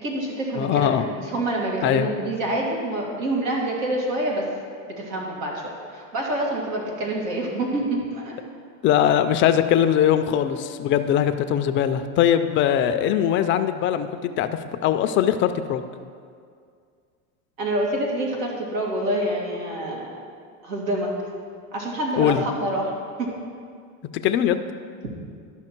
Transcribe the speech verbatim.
أكيد مش هتفهم آه، الكلام ده، آه. بس هُم لمّا بيتكلموا أيوه. إنجليزي عادي هُم ليهم لهجة كده شوية بس بتفهمهم بعد شوية، بعد شوية أصلًا بتبقى بتتكلم زيّهم. لا، لأ، مش عايز أتكلم زيّهم خالص، بجد اللهجة بتاعتهم زبالة. طيب إيه المميز عندِك بقى لمّا كنتِ أنتِ قاعدة في ب أو أصلًا ليه اخترتِ براغ؟ أنا لو قُلت لك ليه اخترت براغ والله يعني هاصدمك، عشان حد من قولي. أصحابنا راح. بتتكلمي جد؟